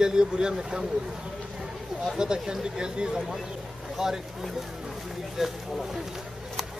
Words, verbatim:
Geliyor buraya mekan oluyor. Arkada kendi geldiği zaman kahrettiğimiz yüzleri falan.